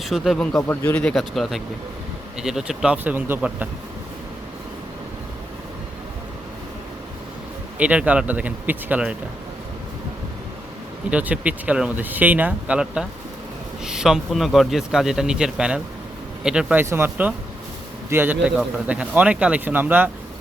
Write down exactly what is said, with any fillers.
সুতো এবং কাপড় জড়ি দিয়ে কাজ করা থাকবে। এই যেটা হচ্ছে টপস এবং দোপাট্টা। এটার কালারটা দেখেন, পিচ কালার। এটা এটা হচ্ছে পিচ কালারের মধ্যে, সেই না কালারটা, সম্পূর্ণ গর্জিয়াস কাজ। এটা নিচের প্যানেল। এটার প্রাইসও মাত্র দুই হাজার টাকা অফার। দেখেন অনেক কালেকশন, আমরা